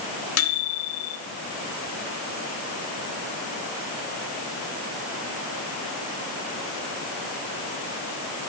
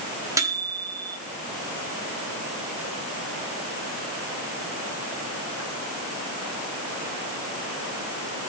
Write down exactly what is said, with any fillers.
(no speech)